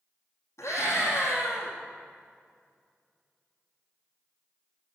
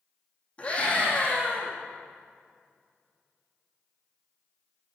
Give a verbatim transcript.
(no speech)